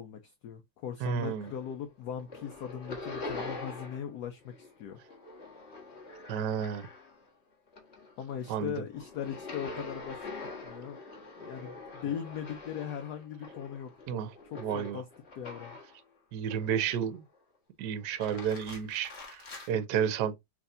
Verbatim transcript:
olmak istiyor. Korsanlar Hmm. kralı olup One Piece adındaki bir tane hazineye ulaşmak istiyor. Ha, Ama işte anladım. işler işte o kadar basit gitmiyor. Yani değinmedikleri herhangi bir konu yok. Ah, Çok vay be. fantastik bir evren. yirmi beş yıl iyiymiş, harbiden iyiymiş. Enteresan.